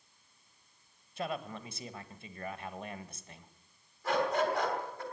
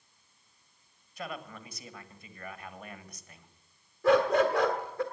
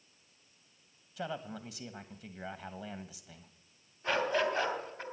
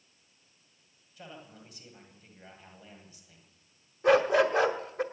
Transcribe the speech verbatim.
Shut up and let me see if I can figure out how to land this thing.